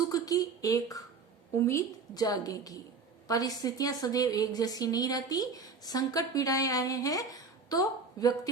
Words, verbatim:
सुख की एक उम्मीद जागेगी। परिस्थितियां सदैव एक जैसी नहीं रहती। संकट पीड़ाएं आए हैं तो व्यक्ति